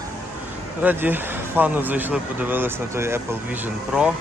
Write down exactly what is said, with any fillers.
Раді фану зайшли, подивилися на той Apple Vision Pro.